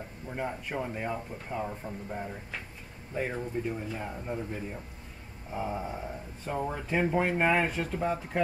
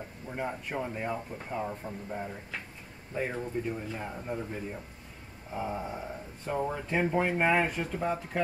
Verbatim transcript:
we're not showing the output power from the battery. Later we'll be doing that, another video. Uh, so we're at ten point nine, it's just about to cut.